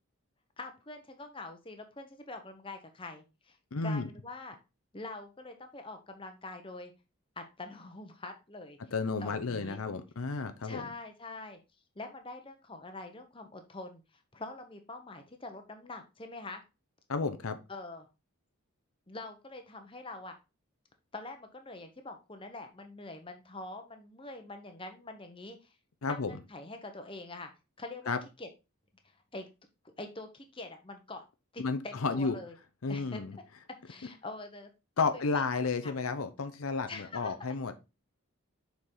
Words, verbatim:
อา เพื่อนฉันก็เหงาสิ แล้วเพื่อนฉันจะไปออกกำลังกายกับใคร อืกลายเป็นม ว่า เราก็เลยต้องไปออกกำลังกายโดยอัต โนมัติ เลยอัตโนมตอนัตินเลยนี้ นะครับผม อา ครับใผม ช่ ๆ แล้วมันได้เรื่องของอะไร เรื่องความอดทน เพราะเรามีเป้าหมายที่จะลดน้ำหนัก ใช่ไหมคะ ครับผม ครับ เอ่อ เราก็เลยทำให้เราอะ ตอนแรกมันก็เหนื่อยอย่างที่บอกคุณนั่นแหละ มันเหนื่อย มันท้อ มันเมื่อย มันอย่างงั้น มันอย่างงี้ ตครั้ังเงื่อนไขบผม ให้กับตัวเองอะค่ะ เขาเรียกวค่ราัขี้บ เกียจ ไอ้ ต ไอ้ตัวขี้เกียจอะ มันเกาะติดมัน เต็เมตัวกาะอยู่ เลย อืม เออ เดอ เตก้าองาะไปฟิเป็นลกายเลย ใช่ไหมคๆ รับผม ต้องสลัดมันออกให้หมด